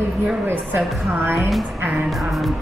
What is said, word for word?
Here was so kind and um,